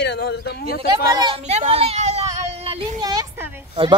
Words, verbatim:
Mira, nosotros estamos démosle, démosle a, la, a la línea esta vez.